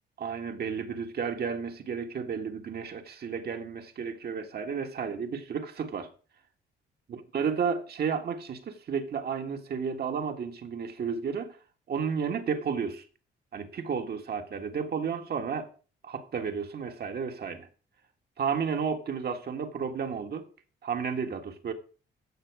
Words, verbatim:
Aynen, belli bir rüzgar gelmesi gerekiyor, belli bir güneş açısıyla gelinmesi gerekiyor vesaire vesaire diye bir sürü kısıt var. Bunları da şey yapmak için işte sürekli aynı seviyede alamadığın için güneşli rüzgarı onun yerine depoluyorsun. Hani pik olduğu saatlerde depoluyorsun, sonra hatta veriyorsun vesaire vesaire. Tahminen o optimizasyonda problem oldu. Tahminen değil, daha doğrusu böyle